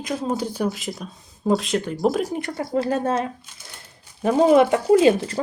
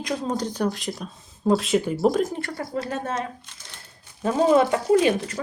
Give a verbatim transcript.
Нічого смотриться вообще-то. Вообще-то і бобрик нічого так виглядає. Замовила таку ленточку.